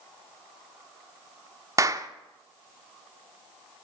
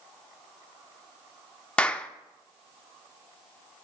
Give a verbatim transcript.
(no speech)